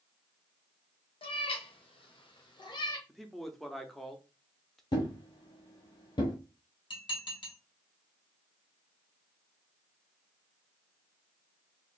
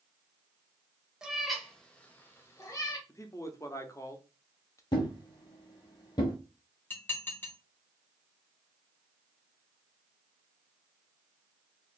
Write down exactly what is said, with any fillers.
People with what I call